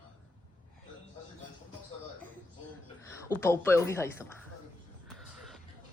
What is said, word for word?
오빠 오빠 여기 가 있어봐.